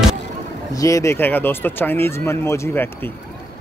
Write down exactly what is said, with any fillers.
ये देखेगा दोस्तों चाइनीज मनमोजी व्यक्ति।